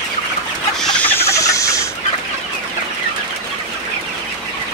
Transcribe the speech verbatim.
(no speech)